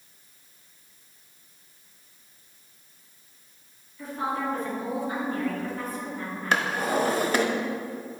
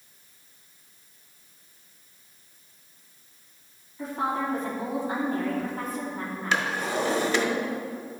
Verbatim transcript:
Her father was an old unmarried professor of mathematics.